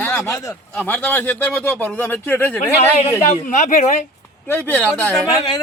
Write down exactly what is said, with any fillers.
અમારે તમારા ખેતરમાં તો ભરું તમે ચેઠે છે ના ફેર હોય તો ફેર આવતા